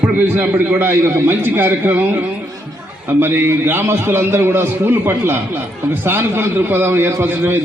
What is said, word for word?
ఇప్పుడు పిలిచినప్పటికీ కూడా ఇది ఒక మంచి కార్యక్రమం. మరి గ్రామస్తులందరూ కూడా స్కూల్ పట్ల ఒక సానుకూల దృక్పథం ఏర్పరచడమే